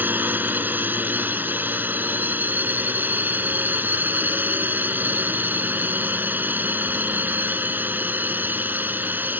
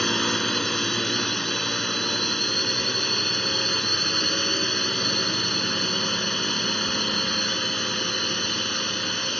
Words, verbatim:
(no speech)